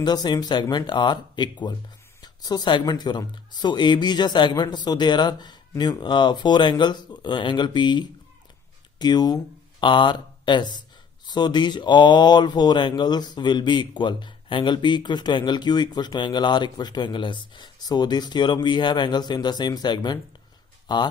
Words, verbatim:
the same segment are equal. So segment theorem. So A B is a segment. So there are new uh, four angles, uh, angle P, Q, R, S. So these all four angles will be equal. Angle P equals to angle Q equals to angle R equals to angle S. So this theorem we have, angles in the same segment